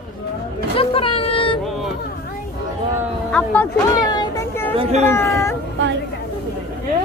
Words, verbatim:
شكرا. 아빠 근데 땡큐.